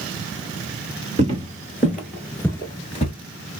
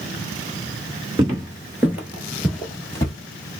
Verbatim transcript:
(no speech)